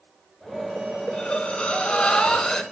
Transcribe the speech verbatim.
(no speech)